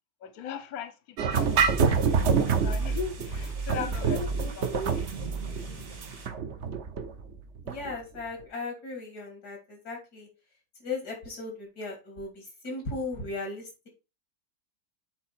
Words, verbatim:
voglio la freschi Yes, I, I agree with you on that. Exactly. Today's episode will be a, will be simple, realistic,